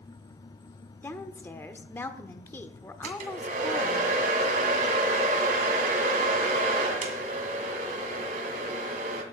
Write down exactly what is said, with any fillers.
Downstairs, Malcolm and Keith were almost bored.